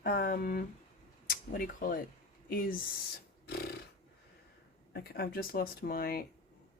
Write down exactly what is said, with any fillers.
um, what do you call it, is, I, I've just lost my